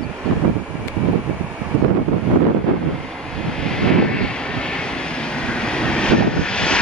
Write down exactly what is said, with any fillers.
(no speech)